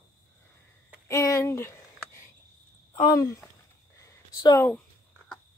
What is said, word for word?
And, um, so,